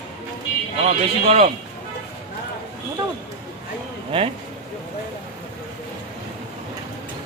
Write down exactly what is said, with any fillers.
বেশি গরম মোটামুটি হ্যাঁ